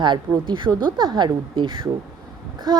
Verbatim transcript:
তাহার প্রতিশোধও তাহার উদ্দেশ্য।